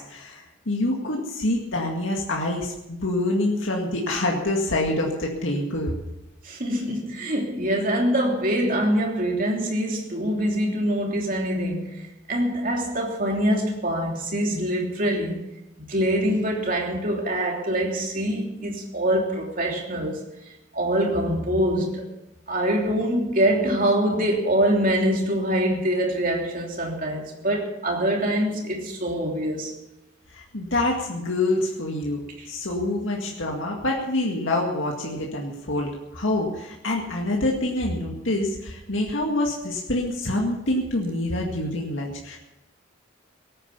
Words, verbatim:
You could see Tanya's eyes burning from the other side of the table. Yes, and the way Tanya pretends she's too busy to notice anything. And that's the funniest part. She's literally glaring but trying to act like she is all professionals, all composed. I don't get how they all manage to hide their reactions sometimes, but other times it's so obvious. That's girls for you. So much drama, but we love watching it unfold. Oh, and another thing I noticed, Neha was whispering something to Meera during lunch.